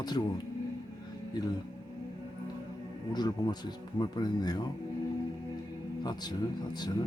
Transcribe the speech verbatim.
들고 이를 오류를 범할 수 범할 뻔했네요. 사칠 사칠